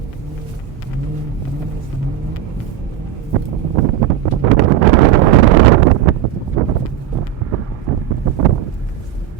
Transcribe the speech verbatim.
(no speech)